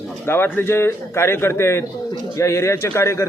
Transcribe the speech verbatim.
गावातले जे कार्यकर्ते आहेत, या एरियाचे कार्यकर्ते